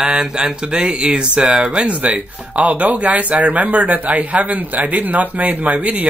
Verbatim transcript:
and and today is uh, Wednesday. Although guys, I remember that I haven't I did not made my video